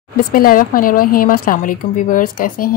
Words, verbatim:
बिस्मिल्लाहिर्रहमानिर्रहीम। अस्सलाम वालेकुम व्यूअर्स, कैसे हैं